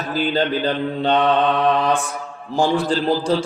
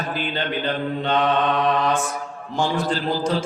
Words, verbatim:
মানুষদের মধ্য